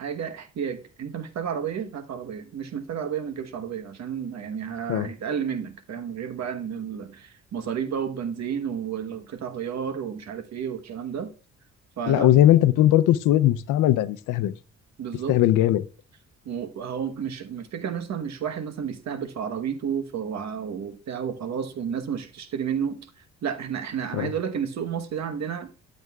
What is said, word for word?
حاجة احتياج، انت محتاج عربية هات عربية، مش محتاج عربية ما تجيبش عربية، عشان يعني ه- اه. هيتقل منك، فاهم؟ غير بقى ان المصاريف بقى والبنزين والقطع غيار ومش عارف ايه والكلام ده. لا، فلا. وزي ما انت بتقول برضو السوق المستعمل بقى بيستهبل، بالظبط. بيستهبل جامد. وهو مش الفكرة مثلا، مش واحد مثلا بيستهبل في عربيته ف- وبتاع وخلاص والناس مش بتشتري منه. لا، احنا احنا انا عايز اه. اقول لك ان السوق المصري ده عندنا